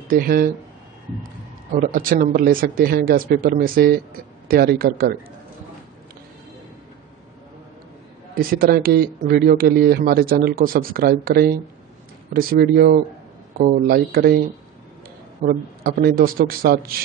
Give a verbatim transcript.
सकते हैं और अच्छे नंबर ले सकते हैं गैस पेपर में से तैयारी कर कर। इसी तरह की वीडियो के लिए हमारे चैनल को सब्सक्राइब करें और इस वीडियो को लाइक करें और अपने दोस्तों के साथ